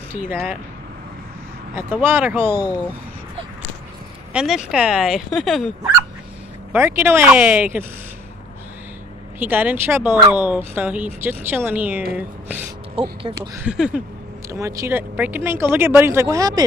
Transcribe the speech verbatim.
See that? At the water hole. And this guy. Barking away because he got in trouble. So he's just chilling here. Oh, careful. Don't want you to break an ankle. Look at Buddy's like, what happened?